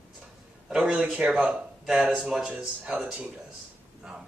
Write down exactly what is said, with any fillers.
I don't really care about that as much as how the team does. Um,